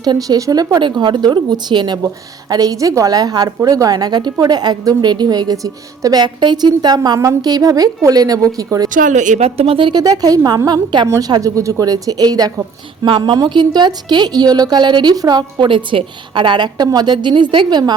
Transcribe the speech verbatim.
অনুষ্ঠান শেষ হলে পরে ঘর দৌড় গুছিয়ে নেব। আর এই যে গলায় হার পরে গয়নাগাটি পরে একদম রেডি হয়ে গেছি। তবে একটাই চিন্তা, মাম্মামকে এইভাবে কোলে নেব কি করে। চলো এবার তোমাদেরকে দেখাই মাম্মাম কেমন সাজুগুজু করেছে। এই দেখো, মাম্মামও কিন্তু আজকে ইয়েলো কালারেরই ফ্রক পরেছে। আর আর একটা মজার জিনিস দেখবে,